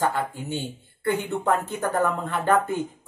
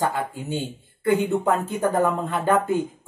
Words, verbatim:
saat ini. Kehidupan kita dalam menghadapi